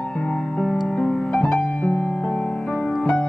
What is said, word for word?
(no speech)